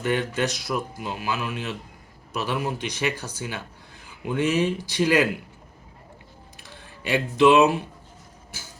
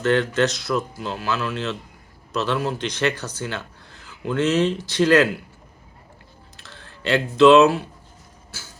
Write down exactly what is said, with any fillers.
আমাদের দেশরত্ন মাননীয় প্রধানমন্ত্রী শেখ হাসিনা, উনি ছিলেন একদম